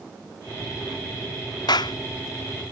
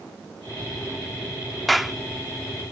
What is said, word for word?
(no speech)